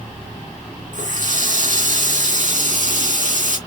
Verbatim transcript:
(no speech)